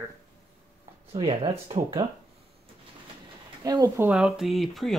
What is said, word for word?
So yeah, that's Toka. And we'll pull out the pre-owned